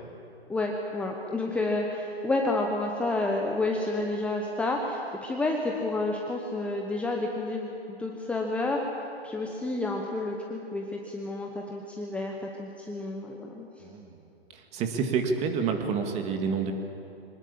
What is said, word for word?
Ouais, voilà. Donc heu, ouais, par rapport à ça, heu, ouais, je dirais déjà ça et puis ouais, c'est pour, heu, je pense, heu, déjà découvrir d'autres saveurs. Puis aussi, il y a un peu le truc où effectivement, tu as ton petit verre, tu as ton petit nom et voilà. Mmh. C'est c'est fait exprès de mal prononcer les les noms des